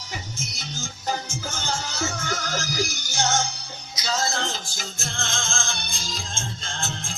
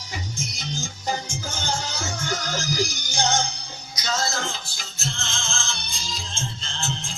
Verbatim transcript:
Hidup tanpa dia kalau sudah